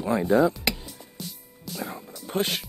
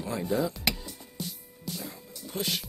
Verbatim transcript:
lined up. And I'm gonna push.